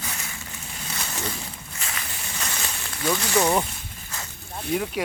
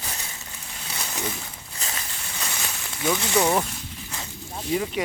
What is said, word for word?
여기, 여기도 이렇게